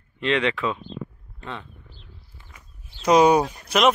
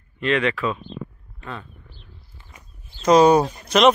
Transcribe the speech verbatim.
ये देखो। हाँ तो चलो